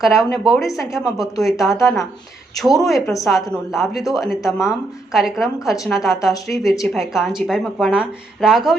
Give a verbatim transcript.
કરાવને બહોળી સંખ્યામાં ભક્તોએ દાદાના છોરોએ પ્રસાદનો લાભ લીધો અને તમામ કાર્યક્રમ ખર્ચના દાતા શ્રી વીરજીભાઈ કાનજીભાઈ મકવાણા, રાઘવ